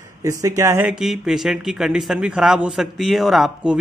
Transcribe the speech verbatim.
इससे क्या है कि पेशेंट की कंडीशन भी खराब हो सकती है और आपको भी